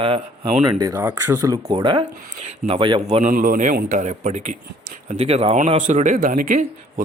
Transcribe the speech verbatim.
అవునండి, రాక్షసులు కూడా నవయవ్వనంలోనే ఉంటారు ఎప్పటికీ. అందుకే రావణాసురుడే దానికి